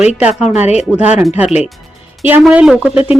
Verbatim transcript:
दाखवणारे उदाहरण ठरले। यामुळे लोकप्रतिनिधी